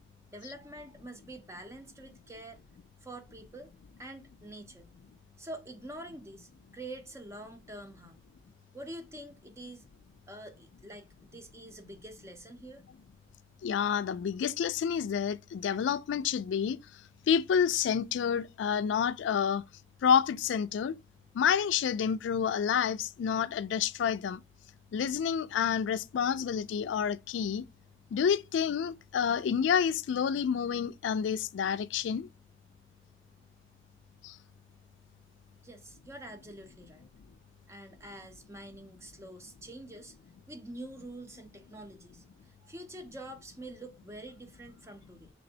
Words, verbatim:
Development must be balanced with care for people and nature. So, ignoring this creates a long term harm. What do you think it is uh, like this is the biggest lesson here? Yeah, the biggest lesson is that development should be people centered, uh, not uh, profit centered. Mining should improve our lives, not uh, destroy them. Listening and responsibility are key. Do you think uh, India is slowly moving in this direction? Yes, you're absolutely right. And as mining slows changes with new rules and technologies, future jobs may look very different from today.